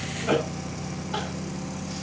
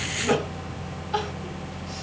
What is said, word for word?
(no speech)